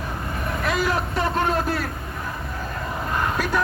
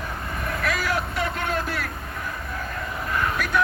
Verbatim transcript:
এই রক্ত কোনদিন